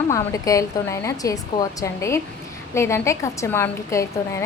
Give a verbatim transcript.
మామిడికాయలతోనైనా చేసుకోవచ్చండి, లేదంటే కచ్చ మామిడికాయలతోనైనా